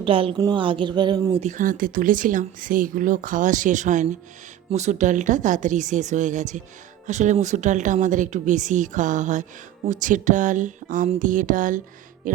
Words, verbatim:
ডালগুলো আগের বারে মুদিখানাতে তুলেছিলাম, সেইগুলো খাওয়া শেষ হয়নি। মুসুর ডালটা তাড়াতাড়ি শেষ হয়ে গেছে। আসলে মুসুর ডালটা আমাদের একটু বেশিই খাওয়া হয়। উচ্ছের ডাল, আম দিয়ে ডাল